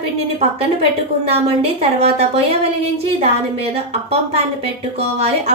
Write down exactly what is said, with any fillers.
పిండిని పక్కన పెట్టుకుందామండి. తర్వాత పొయ్యి వెలిగించి దాని మీద అప్పం ప్యాన్ పెట్టుకోవాలి.